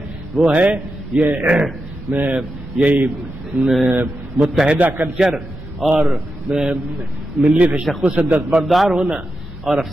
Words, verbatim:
वो है ये यही मुत्तहिदा कल्चर और मिली तशख़्ख़ुस से दस्तबरदार होना और